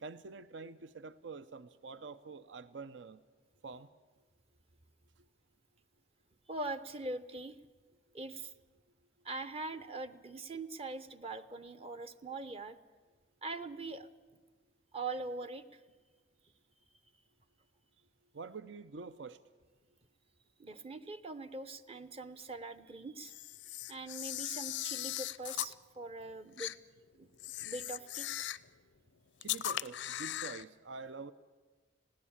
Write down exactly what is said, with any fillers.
consider trying to set up uh, some spot of uh, urban uh, farm. Oh, absolutely. If I had a decent sized balcony or a small yard, I would be all over it. What would you grow first? Definitely tomatoes and some salad greens, and maybe some chili peppers for a bit, bit of kick. Chili peppers, good choice. I love